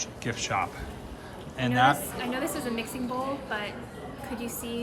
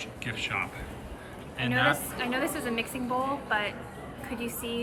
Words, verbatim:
gift shop. And I know, that, this, I know this is a mixing bowl, but could you see